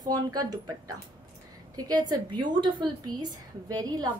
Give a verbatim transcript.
Chiffon का दुपट्टा, ठीक है। It's a beautiful piece, very lovely.